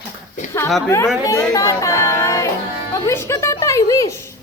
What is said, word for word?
Happy birthday, Tatay! Mag-wish ka, Tatay! Wish!